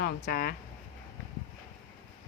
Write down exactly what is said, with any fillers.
น้องจ้า